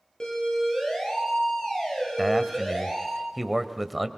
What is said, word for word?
That afternoon, he worked with un-